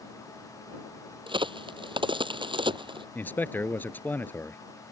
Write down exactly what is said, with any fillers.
The inspector was explanatory.